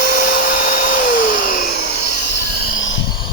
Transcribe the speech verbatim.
(no speech)